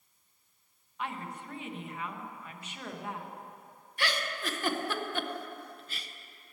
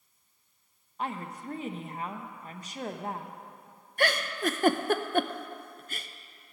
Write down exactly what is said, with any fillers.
I heard three anyhow, I'm sure of that.